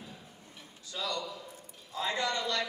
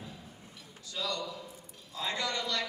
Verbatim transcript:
So, I got elected.